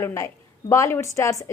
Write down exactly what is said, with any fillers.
ఉన్నాయి. Bollywood stars